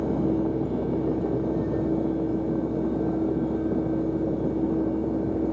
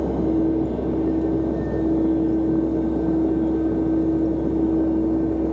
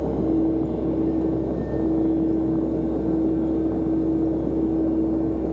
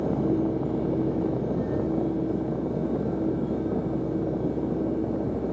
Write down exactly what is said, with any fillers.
(no speech)